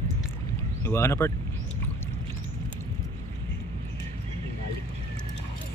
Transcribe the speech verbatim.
Iwa na part.